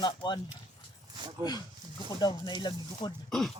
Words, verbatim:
Nakon. Gukod daw, nailag gukod.